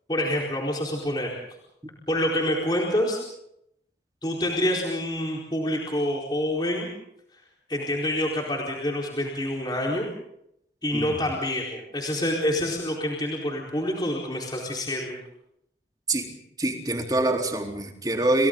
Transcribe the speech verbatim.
Por ejemplo, vamos a suponer, por lo que me cuentas, tú tendrías un público joven, entiendo yo que a partir de los veintiún años, y no Mm, tan viejo. Ese es, el- ese es lo que entiendo por el público de lo que me estás diciendo. Sí, sí, tienes toda la razón. Quiero ir